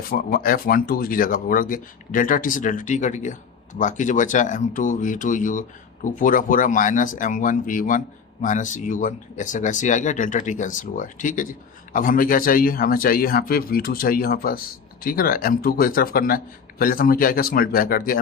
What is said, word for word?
F one two की जगह पर रख दिया, डेल्टा टी से डेल्टा टी कट गया, तो बाकी जो बचा M to we to you to पूरा पूरा minus M one we one minus you one, ऐसे कैसे आ गया, डेल्टा टी कैंसिल हुआ है। ठीक है जी, अब हमें क्या चाहिए, हमें चाहिए यहाँ पे वी टू चाहिए हमारे पास। ठीक है ना, एम टू को एक तरफ करना है, पहले तो हमने क्या किया, इसको मल्टीप्लाई कर दिया,